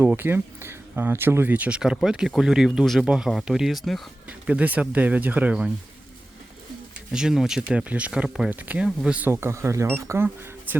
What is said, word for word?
Високі чоловічі шкарпетки, кольорів дуже багато різних, п'ятдесят дев'ять гривень. Жіночі теплі шкарпетки, висока халявка, ціна